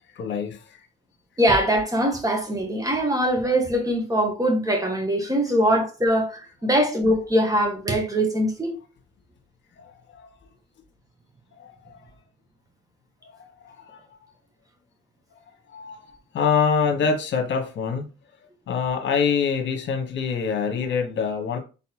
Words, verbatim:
to life. Yeah, that sounds fascinating. I am always looking for good recommendations. What's the best book you have read recently? Uh, that's a tough one. Uh, I recently uh, reread uh, one.